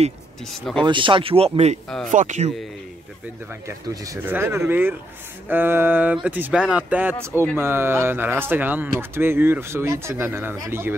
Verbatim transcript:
Die is nog even... shag you up, mate. Uh, Fuck you. Nee, de binden van cartouches er. Zijn er weer. Uh, het is bijna tijd om uh, naar huis te gaan. Nog twee uur of zoiets en dan, en dan vliegen we.